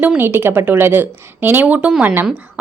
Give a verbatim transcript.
நீட்டிக்கப்பட்டுள்ளது. நினைவூட்டும் வண்ணம்